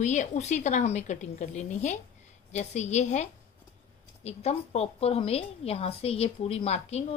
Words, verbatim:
ये उसी तरह हमें कटिंग कर लेनी है जैसे ये है, एकदम प्रॉपर हमें यहाँ से ये पूरी मार्किंग